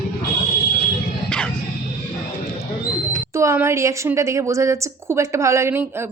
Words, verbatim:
তো আমার রিয়াকশনটা দেখে বোঝা যাচ্ছে খুব একটা ভালো লাগেনি।